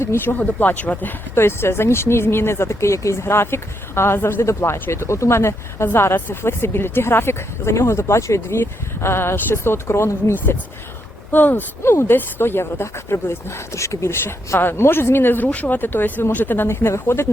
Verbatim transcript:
нічого доплачувати. Тобто за нічні зміни, за такий якийсь графік завжди доплачують. От у мене зараз флексибіліті графік, за нього доплачують дві тисячі шістсот крон в місяць. Ну, десь сто євро, так, приблизно, трошки більше. Можуть зміни зрушувати, тобто ви можете на них не виходити.